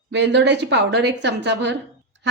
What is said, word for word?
वेलदोड्याची powder एक चमचाभर,